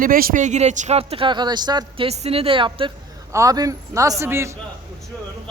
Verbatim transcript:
elli beş beygire çıkarttık arkadaşlar. Testini de yaptık. Abim nasıl bir